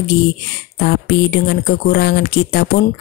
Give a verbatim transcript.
lagi. Tapi dengan kekurangan kita pun